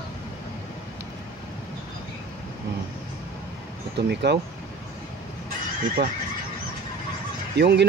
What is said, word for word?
Hmm. Ito mikaw. Di pa. Yung